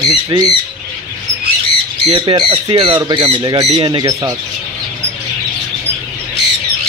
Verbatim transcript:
History. ये pair अस्सी हज़ार रुपये का मिलेगा डीएनए के साथ।